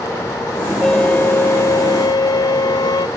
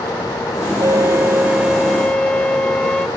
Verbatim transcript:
(no speech)